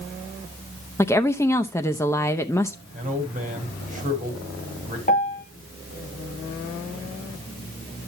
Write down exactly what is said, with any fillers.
Like everything else that is alive, it must... An old man, shriveled, wrinkled.